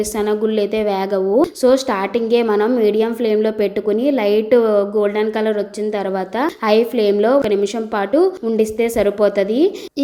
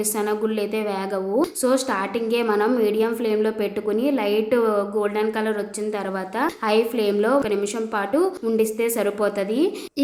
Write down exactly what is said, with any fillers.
శనగుళ్ళు అయితే వేగవు. సో స్టార్టింగే మనం మీడియం ఫ్లేమ్ లో పెట్టుకుని లైట్ గోల్డెన్ కలర్ వచ్చిన తర్వాత హై ఫ్లేమ్ లో ఒక నిమిషం పాటు ఉండిస్తే సరిపోతది.